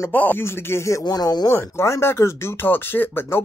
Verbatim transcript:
the ball usually get hit one-on-one. Linebackers do talk shit, but nobody